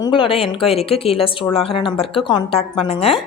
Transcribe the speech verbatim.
உங்களோட என்கொயரிக்கு கீழே ஸ்க்ரோல் ஆகிற நம்பருக்கு காண்டாக்ட் பண்ணுங்கள்.